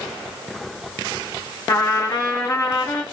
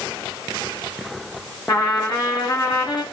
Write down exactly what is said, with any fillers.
(no speech)